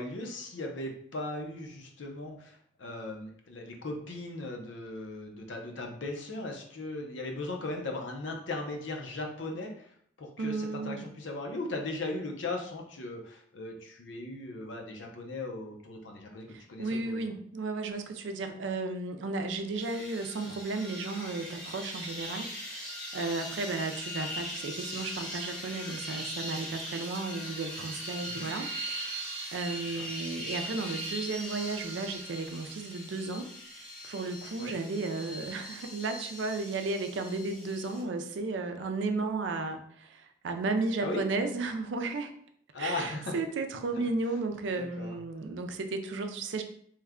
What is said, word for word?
Lieu s'il y avait pas eu justement, hem, la les copines de de ta de ta belle-sœur, est-ce qu'il y avait besoin quand même d'avoir un intermédiaire japonais pour que cette Mmh. interaction puisse avoir lieu? Ou tu as déjà eu le cas sans que, heu, tu aies eu, heu, voilà, des japonais autour de enfin des japonais que tu connaissais Oui, autour de oui, toi? oui. Ouais, ouais, je vois ce que tu veux dire. Hem, on a j'ai déjà eu, heu, sans problème, les gens, heu, t'approchent en général. Heu, après, bah, tu vas pas tu sais, effectivement, je parle pas japonais, donc ça ça n'allait pas très loin, ou Google Translate, voilà. Hem et après dans le deuxième voyage où là, j'étais avec mon fils de deux ans, pour le coup, Ouais. j'avais, heu, là, tu vois, y aller avec un bébé de deux ans, heu, c'est, heu, un aimant à à mamie Ah oui? japonaise. Ouais, Ah! c'était trop mignon donc D'accord. hem, donc c'était toujours, tu sais